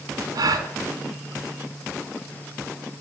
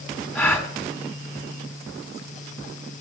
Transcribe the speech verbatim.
(no speech)